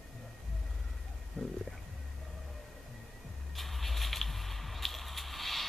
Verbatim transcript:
Muy bien.